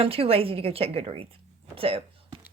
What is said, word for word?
I'm too lazy to go check Goodreads. So...